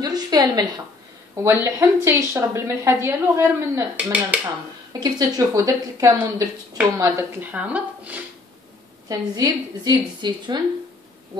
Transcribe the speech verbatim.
نديروش فيها الملحه، هو اللحم تيشرب الملحه ديالو غير من من الحامض. كيف تتشوفوا درت الكمون، درت الثومه، درت الحامض، تنزيد زيت الزيتون